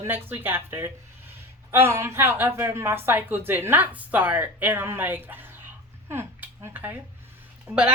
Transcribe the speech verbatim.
next week after. Um, however, my cycle did not start, and I'm like, hmm, okay. But I